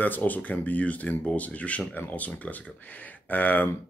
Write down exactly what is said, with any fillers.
That also can be used in both Egyptian and also in classical. Um,